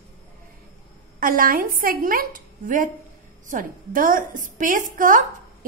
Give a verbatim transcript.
a line segment where sorry the space curve